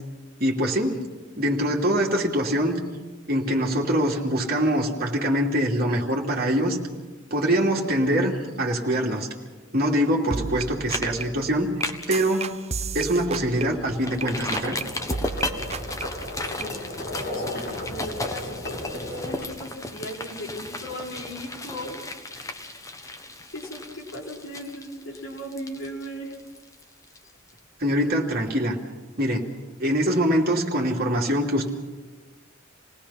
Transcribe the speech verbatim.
Y pues sí, dentro de toda esta situación en que nosotros buscamos prácticamente lo mejor para ellos, podríamos tender a descuidarlos. No digo, por supuesto, que sea su situación, pero es una posibilidad al fin de cuentas, ¿no crees? Señorita, tranquila. Mire, en estos momentos, con la información que usted...